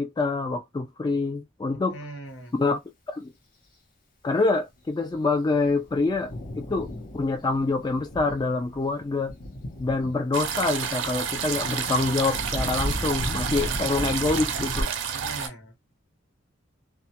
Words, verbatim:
Kita waktu free untuk Mmm. melakukan karena kita sebagai pria itu punya tanggung jawab yang besar dalam keluarga, dan berdosa kita kalau kita nggak bertanggung jawab secara langsung, masih pengen egois gitu. Mhm.